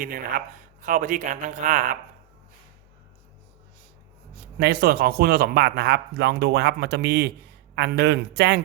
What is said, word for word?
ทีนึงนะครับเข้าไปที่การตั้งค่าครับในส่วนของคุณสมบัตินะครับลองดูนะครับมันจะมีอันหนึ่งแจ้ง